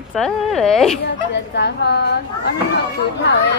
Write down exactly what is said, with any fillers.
Trời ơi.